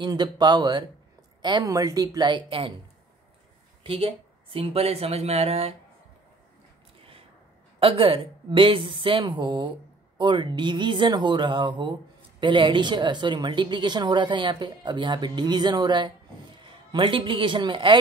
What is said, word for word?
In the power m multiply n। ठीक है, simple है, समझ में आ रहा है। अगर बेस सेम हो और डिवीजन हो रहा हो, पहले एडिशन सॉरी मल्टीप्लिकेशन हो रहा था यहाँ पे, अब यहाँ पे डिवीजन हो रहा है। मल्टीप्लिकेशन में ऐड